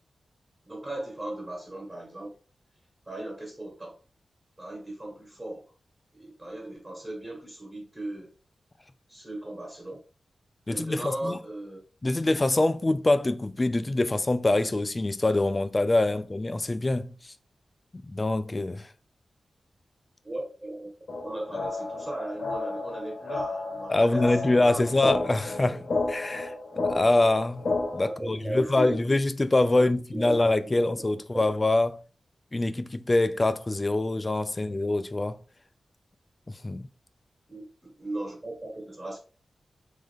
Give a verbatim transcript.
Donc quand la différence de Barcelone, par exemple, Paris n'encaisse pas autant. Paris défend plus fort. Et Paris a des défenseurs bien plus solides que ceux qu'ont Barcelone. De toutes les Maintenant, façons, euh, de toutes les façons, pour ne pas te couper, de toutes les façons, Paris, c'est aussi une histoire de remontada, hein, on connaît, on sait bien. Donc, euh, ouais, euh, on a traversé tout ça, hein, et on n'en est plus là. On a ah, vous n'en êtes plus traversé là, c'est ça? Ah, d'accord. Je veux pas, je veux juste pas avoir une finale dans laquelle on se retrouve à avoir une équipe qui perd quatre zéro, genre cinq zéro, tu vois. Non, je ne pense pas que ce sera